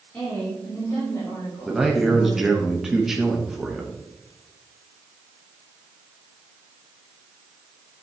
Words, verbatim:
The night air is generally too chilling for you.